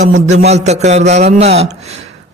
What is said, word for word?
मुद्देमाल तक्रारदारांना